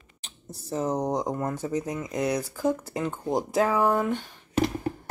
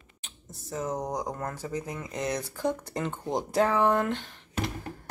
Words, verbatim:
So once everything is cooked and cooled down,